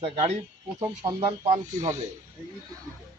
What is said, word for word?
গাড়ি প্রথম সন্ধান পান কিভাবে?